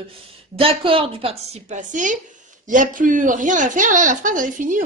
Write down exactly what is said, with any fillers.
d'accord du participe passé, il n'y a plus rien à faire. Là, la phrase avait fini.